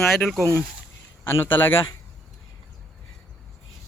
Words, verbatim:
Mga idol, kung ano talaga,